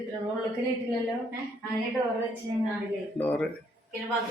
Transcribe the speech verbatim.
door